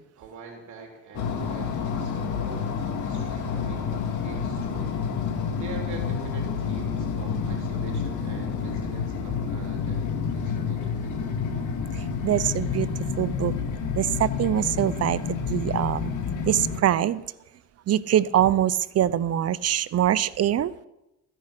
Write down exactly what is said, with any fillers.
a while back, and there were different themes of isolation and resilience uh, that resonated. That's a beautiful book. The setting was so vividly um, described. You could almost feel the marsh, marsh air.